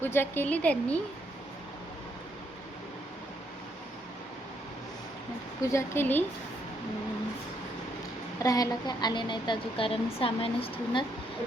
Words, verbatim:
पूजा केली त्यांनी, पूजा केली. राहायला काय आले नाहीत अजून, कारण सामानच ठेवणार.